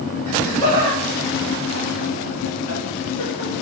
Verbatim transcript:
(no speech)